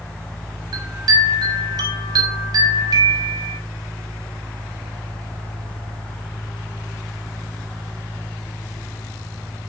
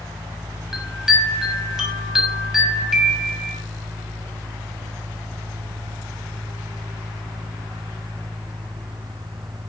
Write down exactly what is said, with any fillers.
(no speech)